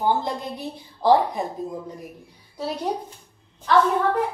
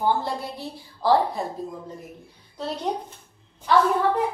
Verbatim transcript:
Form लगेगी और helping verb लगेगी। तो देखिए अब यहाँ पे